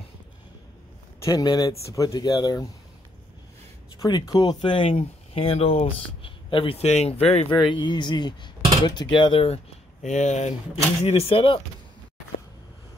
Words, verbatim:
ten minutes to put together. It's a pretty cool thing. Handles, everything. Very, very easy to put together and easy to set up.